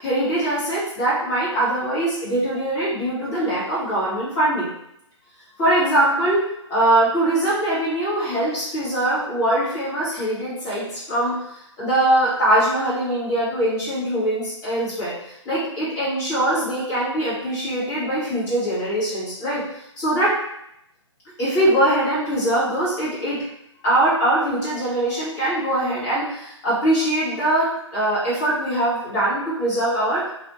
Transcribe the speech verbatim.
heritage assets that might otherwise deteriorate due to the lack of government funding. For example, uh, tourism revenue helps preserve world famous heritage sites from the Taj Mahal in India to ancient ruins elsewhere. Like it ensures they can be appreciated by future generations, right? So that if we go ahead and preserve those, it, it our, our future generation can go ahead and appreciate the uh, effort we have done to preserve our